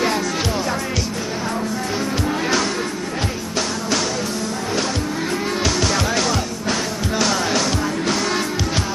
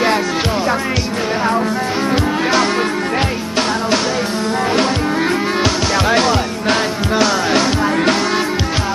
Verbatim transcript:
Yes, we got Strange in the house. Down for today. nine oh six, nineteen ninety-nine.